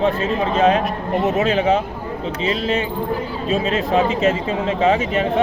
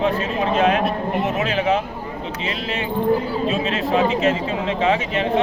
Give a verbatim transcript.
शेर मर गया है और वो रोने लगा तो जेल ने जो मेरे साथी कैदी थे उन्होंने कहा कि जैन साहब